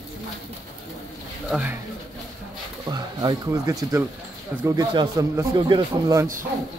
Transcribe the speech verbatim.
Alright, cool, let's get you to, let's go get y'all some, let's go get us some lunch.